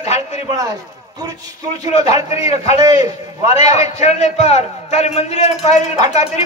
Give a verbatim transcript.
धाड़तरी बनाए तुलसी लो धाड़तरी रखाड़े वारे चढ़ने पर तारे मंदिर पायरी भाटातरी